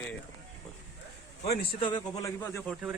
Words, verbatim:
হয় নিশ্চিতভাৱে ক'ব লাগিব যে সৰ্থেবাৰী